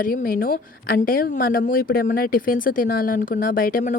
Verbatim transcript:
మరియు మెను అంటే మనము ఇప్పుడు ఏమైనా టిఫిన్స్ తినాలనుకున్నా బయట ఏమైనా